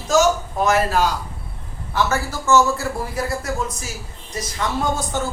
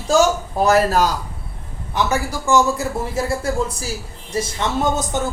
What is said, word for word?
হয় না। আমরা কিন্তু প্রভাবকের ভূমিকার ক্ষেত্রে বলছি যে সাম্যাবস্থার